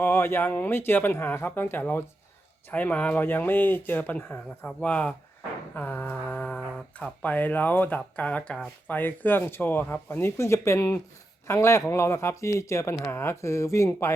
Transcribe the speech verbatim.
ก็ยังไม่เจอปัญหาครับตั้งแต่เราใช้มาเรายังไม่เจอปัญหานะครับว่าขับไปแล้วดับกลางอากาศไฟเครื่องโชว์ครับอันนี้เพิ่งจะเป็นครั้งแรกของเรานะครับที่เจอปัญหาคือวิ่งไป